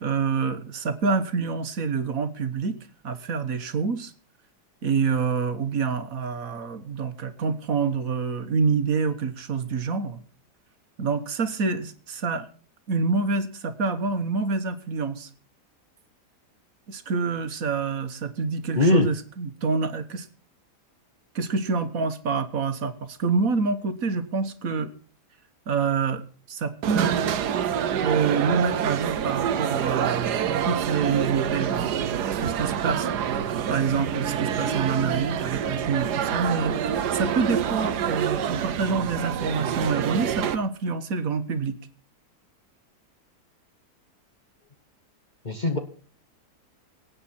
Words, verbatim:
euh, ça peut influencer le grand public à faire des choses et euh, ou bien à, donc à comprendre euh, une idée ou quelque chose du genre. Donc ça c'est ça une mauvaise ça peut avoir une mauvaise influence. Est-ce que ça ça te dit quelque chose? Oui, Est-ce que t'en as- qu'est-ce qu'est-ce que tu en penses par rapport à ça? Parce que moi de mon côté je pense que euh, ça peut euh, me mettre à dos par rapport euh, à toutes ces nouveautés, par tout ce qui se passe, par exemple, ce qui se passe en Amérique avec la Chine et tout ça, mais ça peut des fois, euh, en partageant des informations erronées, ça peut influencer le grand public. je suis